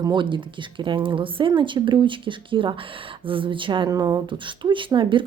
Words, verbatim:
Модні такі шкіряні лосини чи брючки, шкіра, зазвичай ну, тут штучна, бірка